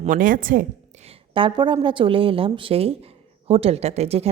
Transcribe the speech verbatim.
মনে আছে? তারপর আমরা চলে এলাম সেই হোটেলটাতে, যেখানে